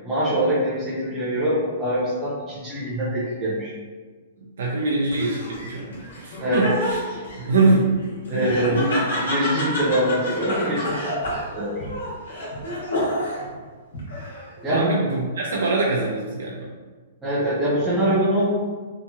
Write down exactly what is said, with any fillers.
Maaş olarak yirmi sekiz milyon euro Arabistan ikinci liginden teklif gelmiş. Takım birinci lige çıkacakmış ama. Evet. Evet evet. Birinci ligde devam edecek. Evet. Yani, Kanka bu derse para da kazanırız biz galiba. Evet evet. Ya bu senaryoda ne olur?